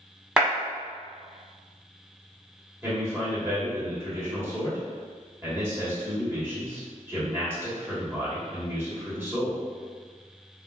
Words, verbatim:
Can we find it better than the traditional sort? And this has two divisions: gymnastic for the body and music for the soul.